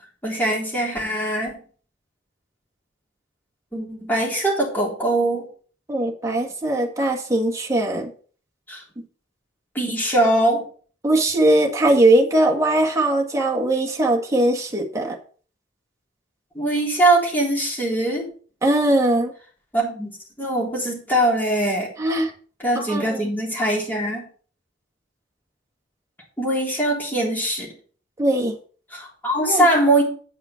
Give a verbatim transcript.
我想一下哈，嗯，白色的狗狗，对，白色大型犬。比熊，不是，它有一个外号叫微笑天使的。微笑天使。嗯，哇，这个我不知道嘞。不要紧，不要紧，再猜一下。微笑天使，对，哦，萨摩